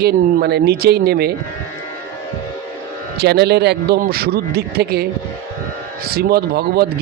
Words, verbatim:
মানে নিচেই নেমে চ্যানেলের একদম শুরুর দিক থেকে শ্রীমদ্ ভগবদ্